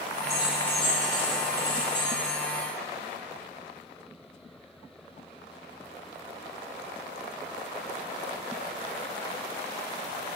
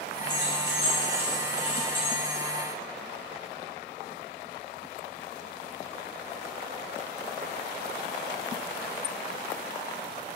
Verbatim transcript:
(no speech)